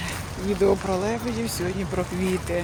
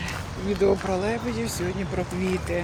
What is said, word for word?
Відео про лебедів, сьогодні про квіти.